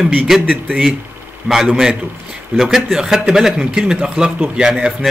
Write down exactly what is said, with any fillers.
بيجدد ايه معلوماته. ولو كنت خدت بالك من كلمه اخلاقته يعني افنانه